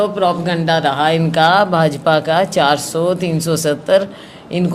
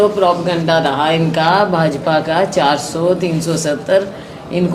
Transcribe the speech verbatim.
propaganda रहा इनका भाजपा का चार सौ तीन सौ सत्तर इनको